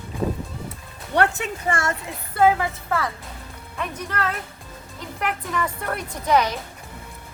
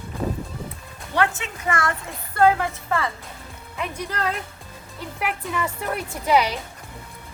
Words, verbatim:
Watching clouds is so much fun. And you know, in fact in our story today,